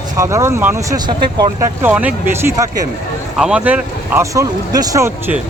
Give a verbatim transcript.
সাধারণ মানুষের সাথে কন্ট্যাক্টে অনেক বেশি থাকেন। আমাদের আসল উদ্দেশ্য হচ্ছে